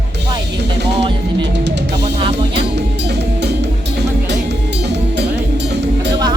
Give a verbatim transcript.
ไฟเองในบ่ออย่างนี้ไหมกับบนทามอย่างเงี้ยมันก็เลยก็เลยก็คือว่า